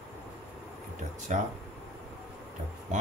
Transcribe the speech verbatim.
এটা চার, এটা পাঁচ।